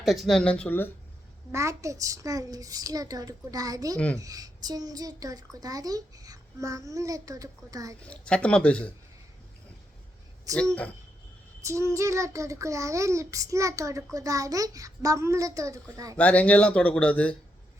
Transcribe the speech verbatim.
டச்னா என்னன்னு சொல்லு. பேட் டச்னா லிப்ஸில் தொடக்கூடாது, செஞ்சு தொடக்கூடாது, மம்மில் தொடக்கூடாது. சத்தமாக பேசு. சிஞ்சில் தொடக்கூடாது, லிப்ஸில் தொடக்கூடாது, பம்மில் தொடக்கூடாது. வேறு எங்கெல்லாம் தொடக்கூடாது?